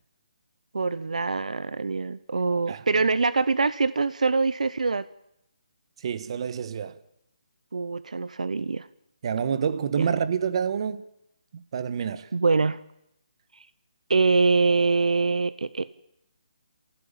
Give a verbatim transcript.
Jordania. Oh, Ah, pero no es la capital, ¿cierto? Solo dice ciudad. sí, solo dice ciudad. Pucha, no sabía. Ya, vamos dos, dos más Ya. rápido cada uno para terminar. Buena. Eh, eh, eh,